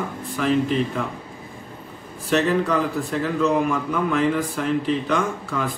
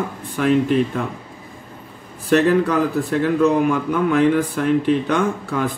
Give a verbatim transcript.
sin theta. Second column, second row matna minus sin theta cos